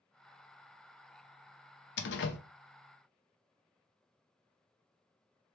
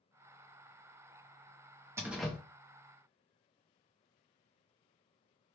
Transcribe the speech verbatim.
(no speech)